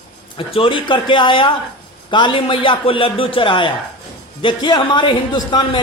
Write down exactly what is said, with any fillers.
चोरी करके आया, काली मैया को लड्डू चढ़ाया। देखिए हमारे हिंदुस्तान में